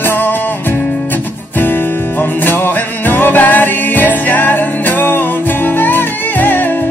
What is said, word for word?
alone. Oh no, and nobody